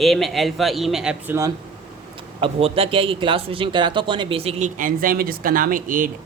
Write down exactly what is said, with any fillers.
ए में अल्फ़ा, ई में एप्सिलॉन। अब होता क्या है, ये क्लास स्विचिंग कराता कौन है, बेसिकली एक एंजाइम है जिसका नाम है एड